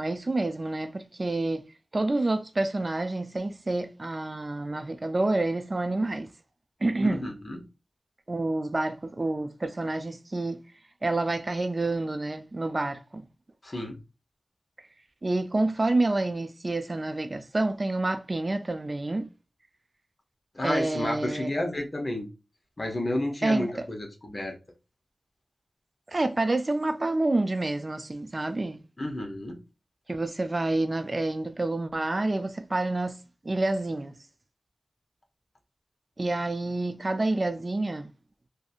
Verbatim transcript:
É isso mesmo, né? Porque todos os outros personagens, sem ser a navegadora, eles são animais. Uhum. Os barcos, os personagens que ela vai carregando, né, no barco. Sim. E conforme ela inicia essa navegação, tem um mapinha também. Ah, esse mapa eu cheguei a ver também. Mas o meu não tinha É, muita então, coisa descoberta. é, parece um mapa mundi mesmo, assim, sabe? Uhum. Que você vai na- é, indo pelo mar e aí você para nas ilhazinhas. E aí, cada ilhazinha